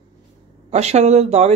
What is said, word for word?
Aşağıda da davet